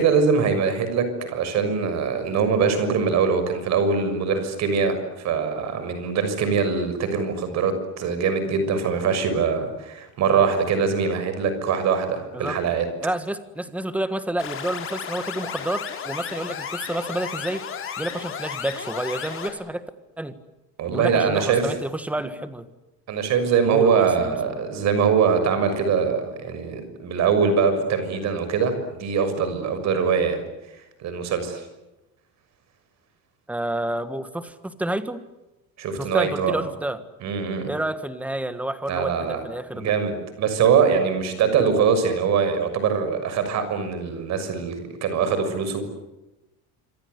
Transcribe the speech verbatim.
كده لازم هيمهد لك علشان آه، ان هو ما بقاش مجرم من الاول. هو كان في الاول مدرس كيمياء، فمن مدرس كيمياء لتاجر مخدرات جامد جدا، فما ينفعش يبقى مره واحده كده. لازم يمهد لك واحده واحده بالظبط. بالحلقات. لا ناس ناس ناس بتقول لك مثلا لا يبدأوا المسلسل ان هو تاجر مخدرات، ومثلا يقول لك القصه مثلا بدات ازاي، يقول لك مثلا فلاش باك صغير زي ما بيحصل في حاجات تانيه، يقول والله لك لا، عشان انا ناخد خامات شايف يخش بقى للحب انا شايف زي ما هو والقصه نفسها. زي ما هو اتعمل كده يعني من الاول بقى تمهيدا وكده. دي افضل افضل روايه يعني للمسلسل. آه وشوف- شفت نهايته؟ شفت شفتها، انت قلت لي اه نهايته. شفتها. ايه امم رايك في النهايه اللي هو حوار ان لا هو اتقتل في لا، الاخر ده؟ جامد. بس هو يعني مش اتقتل وخلاص، يعني هو يعتبر اخد حقه من الناس اللي كانوا اخدوا فلوسه.